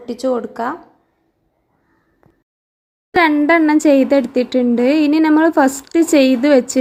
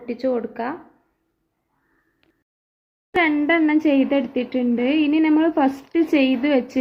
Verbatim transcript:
പൊട്ടിച്ചു കൊടുക്കാം. രണ്ടെണ്ണം ചെയ്തെടുത്തിട്ടുണ്ട്. ഇനി നമ്മൾ ഫസ്റ്റ് ചെയ്ത് വെച്ച്